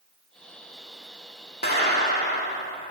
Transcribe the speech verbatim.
(no speech)